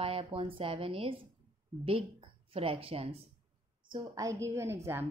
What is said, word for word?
five upon seven is big fractions. So I give you an example.